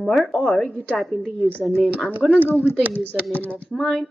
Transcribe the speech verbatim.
or you type in the username. I'm gonna go with the username of mine.